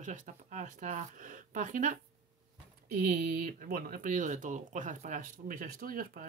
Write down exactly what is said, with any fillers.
a esta, a esta página. Y bueno, he pedido de todo, cosas para mis estudios, para